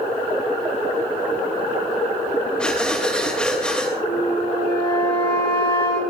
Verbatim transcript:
(no speech)